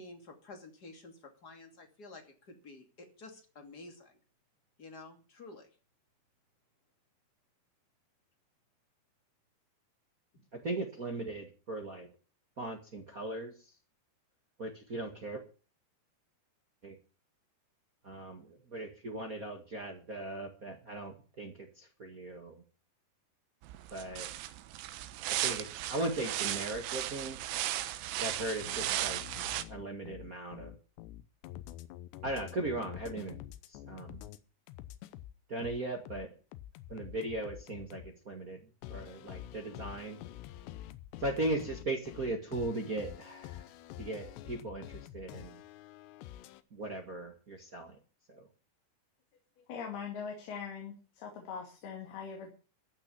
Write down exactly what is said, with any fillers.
for presentations for clients, I feel like it could be it just amazing, you know, truly. I think it's limited for like fonts and colors, which if you don't care, um, but if you want it all jazzed up, I don't think it's for you. But I think it's, I wouldn't say generic looking. I've heard it's just like unlimited amount of, I don't know, I could be wrong. I haven't even um, done it yet, but from the video, it seems like it's limited for like the design. So I think it's just basically a tool to get to get people interested in whatever you're selling. So. Hey Armando, it's Sharon, south of Boston. How you ever